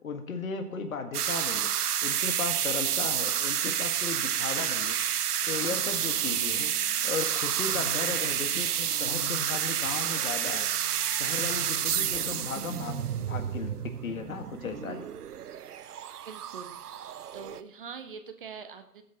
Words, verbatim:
उनके लिए कोई बाध्यता नहीं है, उनके पास सरलता है, उनके पास कोई दिखावा नहीं है। तो यह सब जो चीज़ें हैं और खुशी का डर अगर देखिए तो शहर के मुकाबले गाँव में ज़्यादा है। शहर वाली ज़िंदगी तो एकदम भागम भाग भाग की दिखती है ना, कुछ ऐसा ही। बिल्कुल। तो हाँ, ये तो क्या है, आपने